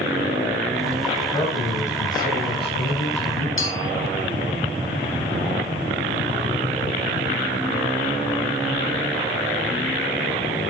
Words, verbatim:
Currently, we're considering changing to